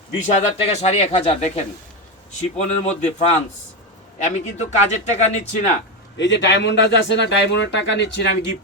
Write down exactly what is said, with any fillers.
বিশ হাজার টাকা শাড়ি এক হাজার। দেখেন শিপনের মধ্যে ফ্রান্স, আমি কিন্তু কাজের টাকা নিচ্ছি না, এই যে ডায়মন্ড আছে না, ডায়মন্ডের টাকা নিচ্ছি না, আমি গিফট